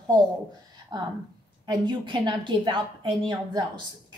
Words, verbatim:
whole, um, and you cannot give up any of those.